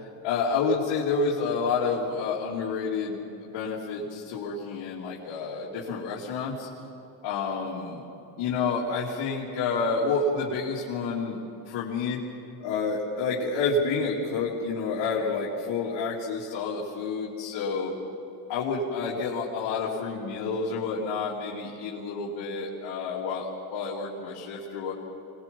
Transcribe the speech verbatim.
Uh, I would say there was a lot of uh, underrated benefits to working in like uh, different restaurants. Um, you know, I think uh, well, the biggest one for me, uh, like as being a cook, you know, I have like full access to all the food, so I would uh, get lo- a lot of free meals or whatnot. Maybe eat a little bit uh, while while I work my shift or what.